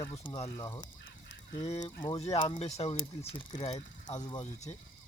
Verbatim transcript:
त्यापासून आलेलो आहोत. हे मौजे आंबे सावळीतील शेतकरी आहेत आजूबाजूचे.